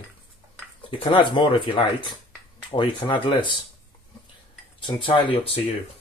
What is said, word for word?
You can add more if you like, or you can add less. It's entirely up to you.